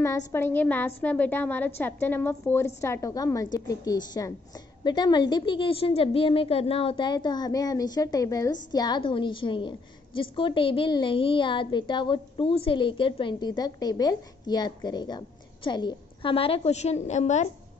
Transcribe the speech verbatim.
Maths पढ़ेंगे। Maths में बेटा हमारा चैप्टर नंबर फोर स्टार्ट होगा, मल्टीप्लिकेशन। बेटा मल्टीप्लिकेशन जब भी हमें करना होता है तो हमें हमेशा टेबल्स याद होनी चाहिए। जिसको टेबल नहीं याद बेटा वो टू से लेकर ट्वेंटी तक टेबल याद करेगा। चलिए हमारा क्वेश्चन नंबर